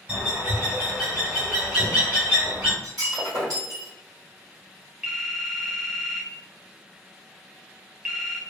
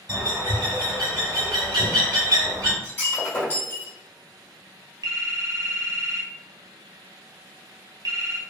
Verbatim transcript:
(no speech)